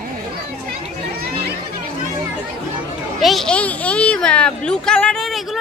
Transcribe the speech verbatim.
এই এই এই ব্লু কালারের এগুলো